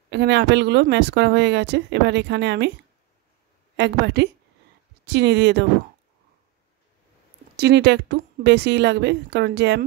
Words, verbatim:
এখানে আপেলগুলো ম্যাশ করা হয়ে গেছে। এবার এখানে আমি এক বাটি চিনি দিয়ে দেবো। চিনিটা একটু বেশিই লাগবে কারণ জ্যাম